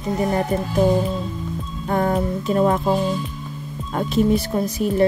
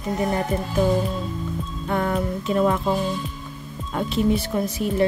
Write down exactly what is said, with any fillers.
Tingnan natin tong um, ginawa kong uh, Kimmy's concealer.